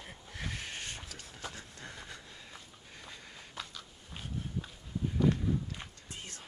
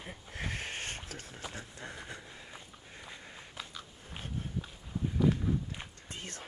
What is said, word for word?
Diesel.